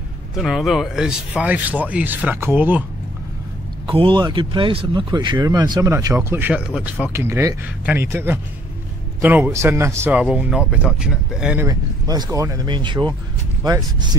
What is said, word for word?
Don't know though, is five slotties for a cola? Cola at a good price? I'm not quite sure, man. Some of that chocolate shit looks fucking great. Can't eat it though. Don't know what's in this, so I will not be touching it. But anyway, let's get on to the main show. Let's see.